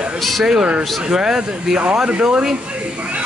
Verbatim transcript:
sailors who had the odd ability